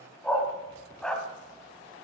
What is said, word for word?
(no speech)